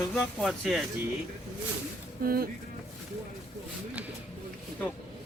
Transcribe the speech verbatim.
그거 갖고 왔어야지. 음. 또